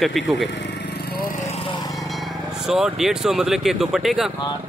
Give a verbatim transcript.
Pico के सौ डेढ़ सौ मतलब के दुपट्टे का। हाँ।